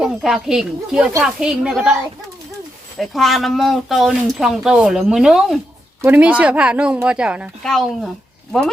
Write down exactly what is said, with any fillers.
không pha khiên chưa pha khiên nữaก็ไปคาน้ำมงโตหนึ่งช่องโตเลยมือนุ่งบ่ได้มีเสื้อผ้านุ่งบ่เจ้านะเก่า